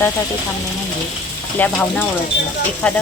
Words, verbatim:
त्यासाठी थांबणे म्हणजे आपल्या भावना ओळखणं. एखादा